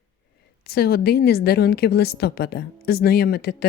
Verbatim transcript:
Це один із дарунків листопада – знайомити